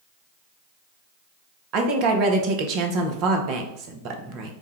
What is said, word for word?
I think I'd rather take a chance on the fog bank, said Button-Bright.